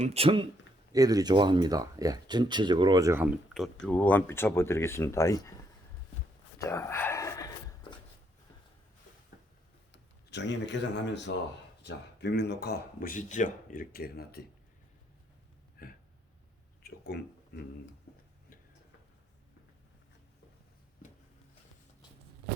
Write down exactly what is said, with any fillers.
엄청 애들이 좋아합니다. 예, 전체적으로 제가 한번 또 쭉 한번 비춰보 드리겠습니다. 자, 정인을 개장하면서 자, 벽면 녹화 멋있죠? 이렇게 해놨지. 예, 조금 음,